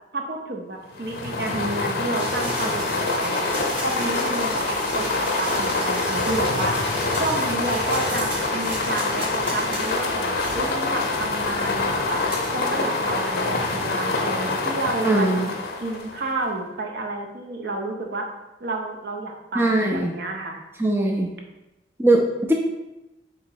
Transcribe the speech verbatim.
ถ้าพูดถึงแบบชีวิตในการทำงานที่เราตั้งความฝันตอนนี้คือประสบการณ์ที่บอกว่าช่วงนี้เราก็จะมีการไปโฟกัสในเรื่องของเรื่องการทำงานก็คือที่เรากินข้าวหรือไปอะไรที่เรารู้สึกว่าเราเราอยากไป ใช่ อย่างเงี้ยค่ะใช่หรือที่